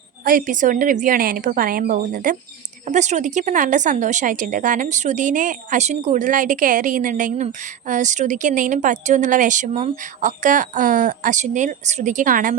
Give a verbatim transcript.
ആ എപ്പിസോഡിൻ്റെ റിവ്യൂ ആണ് ഞാനിപ്പോൾ പറയാൻ പോകുന്നത്. അപ്പോൾ ശ്രുതിക്ക് ഇപ്പോൾ നല്ല സന്തോഷമായിട്ടുണ്ട്. കാരണം ശ്രുതിനെ അശ്വിൻ കൂടുതലായിട്ട് കെയർ ചെയ്യുന്നുണ്ടെങ്കിലും ശ്രുതിക്ക് എന്തെങ്കിലും പറ്റുമോ എന്നുള്ള വിഷമം ഒക്കെ അശ്വിൻ്റെ ശ്രുതിക്ക് കാണാൻ